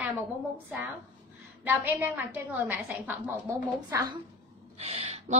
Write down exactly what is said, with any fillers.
À, một bốn bốn sáu. Đầm em đang mặc trên người mã sản phẩm một bốn bốn sáu.